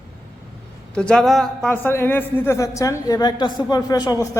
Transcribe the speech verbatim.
তো যারা Pulsar NS নিতে চাচ্ছেন, এই বাইকটা সুপার ফ্রেশ অবস্থায়